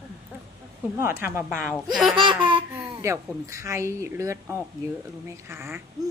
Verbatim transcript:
คุณหมอทำเบาๆค่ะเดี๋ยวคนไข้เลือดออกเยอะรู้ไหมคะ